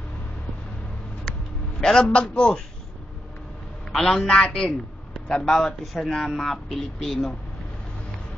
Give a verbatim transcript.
Pero bagkus, alam natin sa bawat isa na mga Pilipino,